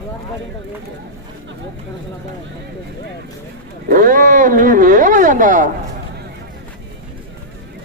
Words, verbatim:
ఏ మీరేమయ్యన్నా